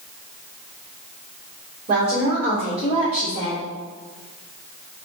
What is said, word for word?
"Well, Genoa, I'll take you up," she said.